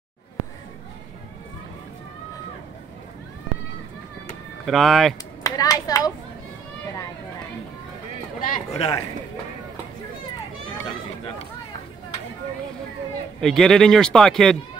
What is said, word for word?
Good eye. Good eye, Soph. Good eye, good eye. Good eye. Good eye. Hey, get it in your spot, kid.